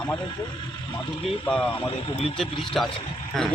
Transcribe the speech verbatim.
আমাদের যে মাধবী বা আমাদের হুগলির যে ব্রিজটা আছে